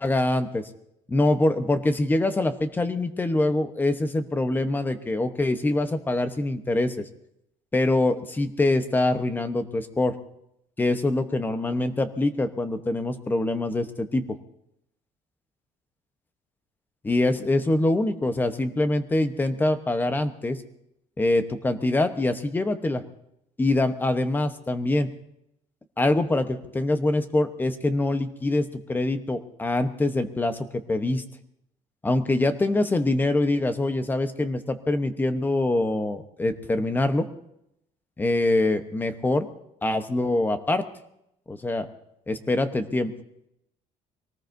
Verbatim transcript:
haga antes. No, por, porque si llegas a la fecha límite, luego ese es el problema de que, ok, sí vas a pagar sin intereses, pero sí te está arruinando tu score, que eso es lo que normalmente aplica cuando tenemos problemas de este tipo. Y es, eso es lo único, o sea, simplemente intenta pagar antes eh, tu cantidad y así llévatela. Y da, además también, algo para que tengas buen score es que no liquides tu crédito antes del plazo que pediste. Aunque ya tengas el dinero y digas, oye, ¿sabes qué? Me está permitiendo eh, terminarlo, eh, mejor hazlo aparte. O sea, espérate el tiempo.